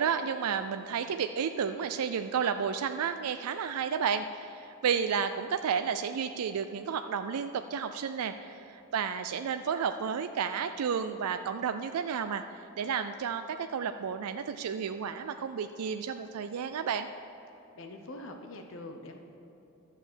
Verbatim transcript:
Đó, nhưng mà mình thấy cái việc ý tưởng mà xây dựng câu lạc bộ xanh á, nghe khá là hay đó bạn. Vì là cũng có thể là sẽ duy trì được những cái hoạt động liên tục cho học sinh nè, và sẽ nên phối hợp với cả trường và cộng đồng như thế nào mà để làm cho các cái câu lạc bộ này nó thực sự hiệu quả mà không bị chìm sau một thời gian á bạn? Bạn nên phối hợp với nhà trường để